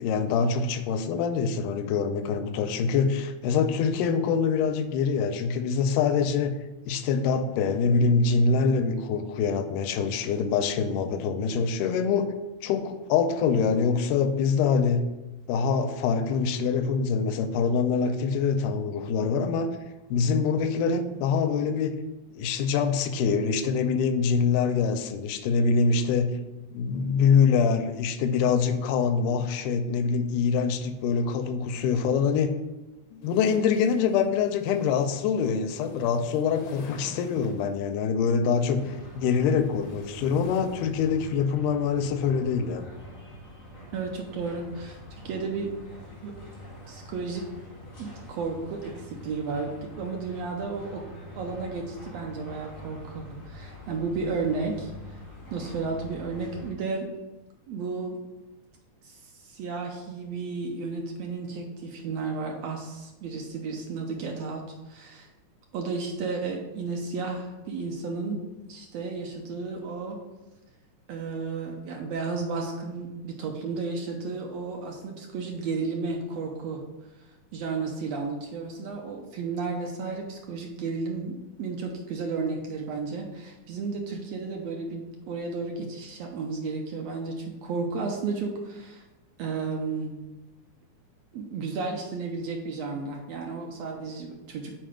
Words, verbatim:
Yani daha çok çıkmasını ben de isterim hani görmek hani bu tarz. Çünkü mesela Türkiye bu konuda birazcık geri ya. Çünkü bizde sadece işte Dabbe ne bileyim cinlerle bir korku yaratmaya çalışıyor ya da başka bir muhabbet olmaya çalışıyor ve bu çok alt kalıyor yani. Yoksa biz de hani daha farklı bir şeyler yapabiliriz. Yani mesela paranormal aktivitede de tamam ruhlar var ama bizim buradakiler hep daha böyle bir işte jump scare, işte ne bileyim cinler gelsin, işte ne bileyim işte büyüler, işte birazcık kan, vahşet, ne bileyim iğrençlik böyle kadın kusuyor falan hani buna indirgenince ben birazcık hem rahatsız oluyor insan. Rahatsız olarak korkmak istemiyorum ben yani. Hani böyle daha çok gerilerek korkmak istiyorum ama Türkiye'deki yapımlar maalesef öyle değil ya. Evet, çok doğru. Türkiye'de bir psikolojik korku eksikliği var. Ama dünyada o, o alana geçti bence bayağı korku. Yani bu bir örnek. Nosferatu bir örnek. Bir de bu siyahi bir yönetmenin çektiği filmler var. As birisi, birisinin adı Get Out. O da işte yine siyah bir insanın işte yaşadığı o e, yani beyaz baskın bir toplumda yaşadığı o aslında psikolojik gerilimi, korku janrasıyla anlatıyor. Mesela o filmler vesaire psikolojik gerilimin çok güzel örnekleri bence. Bizim de Türkiye'de de böyle bir oraya doğru geçiş yapmamız gerekiyor bence. Çünkü korku aslında çok e, güzel işlenebilecek bir janra. Yani o sadece çocuk